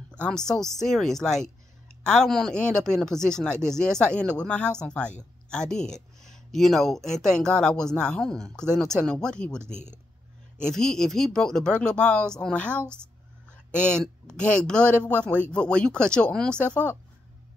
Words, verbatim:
I'm so serious. Like, I don't want to end up in a position like this. Yes, I ended up with my house on fire. I did. You know, and thank God I was not home, because ain't no telling what he would have did. If he if he broke the burglar bars on a house and had blood everywhere from where, where you cut your own self up,